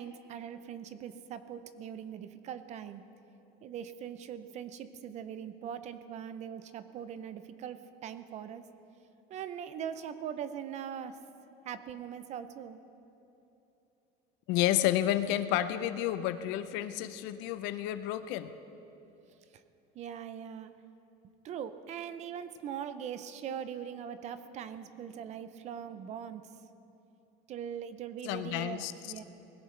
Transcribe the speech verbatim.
Adult friendship is support during the difficult time. This friendship, friendships is a very important one. They will support in a difficult time for us, and they will support us in uh, happy moments also. Yes, anyone can party with you, but real friend sits with you when you're broken. Yeah, yeah, true. And even small gesture during our tough times builds a lifelong bonds. It will, it will be very uh, yeah. Sometimes